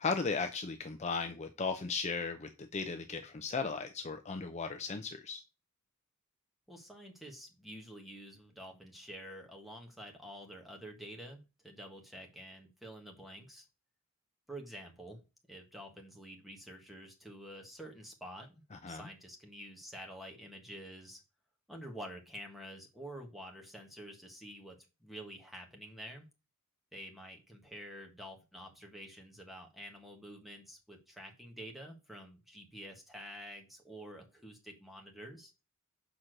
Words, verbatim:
How do they actually combine what dolphins share with the data they get from satellites or underwater sensors? Well, scientists usually use what dolphins share alongside all their other data to double check and fill in the blanks. For example, if dolphins lead researchers to a certain spot, Uh huh. scientists can use satellite images, underwater cameras, or water sensors to see what's really happening there. They might compare dolphin observations about animal movements with tracking data from G P S tags or acoustic monitors.